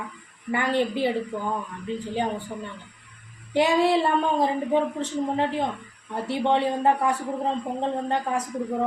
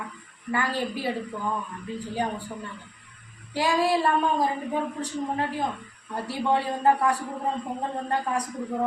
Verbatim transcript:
நாங்கள் எப்படி எடுப்போம் அப்படின்னு சொல்லி அவங்க சொன்னாங்க. தேவையே இல்லாமல் அவங்க ரெண்டு பேரும் புருஷனுக்கு முன்னாடியும் தீபாவளி வந்தால் காசு கொடுக்குறோம், பொங்கல் வந்தால் காசு கொடுக்குறோம்